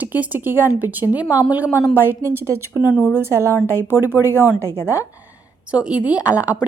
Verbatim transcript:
Sticky స్టిక్కీగా అనిపించింది. మామూలుగా మనం బయట నుంచి తెచ్చుకున్న నూడిల్స్ ఎలా ఉంటాయి, పొడి పొడిగా ఉంటాయి కదా, సో ఇది అలా అప్పుడే